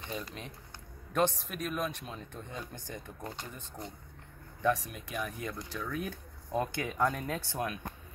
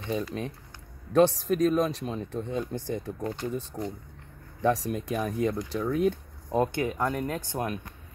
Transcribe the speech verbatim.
help me. Just for the lunch money to help me say to go to the school. That's me can be able to read. Okay, and the next one,